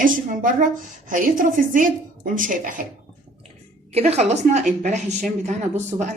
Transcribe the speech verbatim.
ناشف من بره هيطرى في الزيت ومش هيبقى حلو. كده خلصنا البلح الشام بتاعنا. بصوا بقى